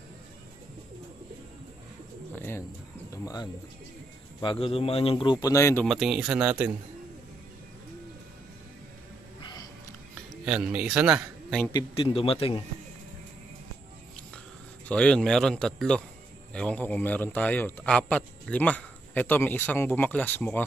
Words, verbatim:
Ayan, dumaan. Bago dumaan yung grupo na yun, dumating isa natin. Ayan, may isa na. nine fifteen dumating. So ayun, meron tatlo. Ewan ko kung meron tayo. Apat, lima. Ito, may isang bumaklas. Mukhang